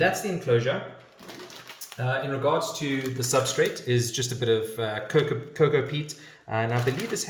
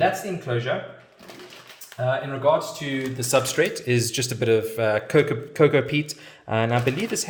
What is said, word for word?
That's the enclosure. Uh, in regards to the substrate is just a bit of uh, cocoa, cocoa peat, and I believe this